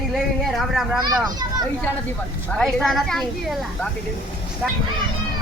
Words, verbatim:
રામ રામ રામ રામ પૈસા નથી પૈસા નથી